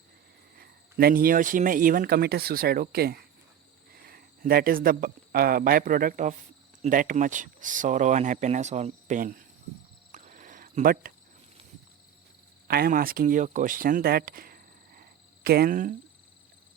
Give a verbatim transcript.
then he or she may even commit a suicide. Okay, that is the uh, byproduct of that much sorrow, unhappiness or pain. But I am asking you a question, that can